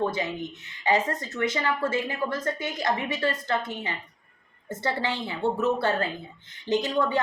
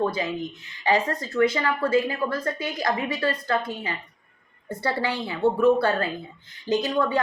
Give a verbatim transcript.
हो जाएंगी। ऐसे सिचुएशन आपको देखने को मिल सकती है कि अभी भी तो स्टक ही हैं, स्टक नहीं है, वो ग्रो कर रही हैं, लेकिन वो अभी